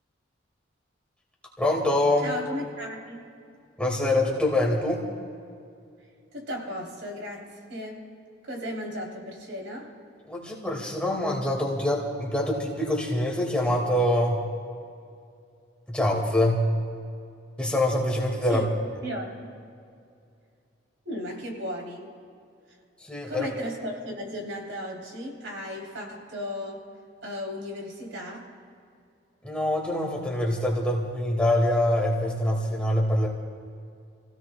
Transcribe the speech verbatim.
Pronto? Ciao, come stai? Buonasera, tutto bene tu? Tutto a posto, grazie. Cosa hai mangiato per cena? Oggi per cena ho mangiato un, tia- un piatto tipico cinese chiamato jiaozi, che sono semplicemente dei Sì, ravioli. io. Mm, ma che buoni. Sì, Come hai er- trascorso la giornata oggi? Hai fatto eh, università? no, oggi non ho fatto l'università, dato che qui in Italia è festa nazionale per le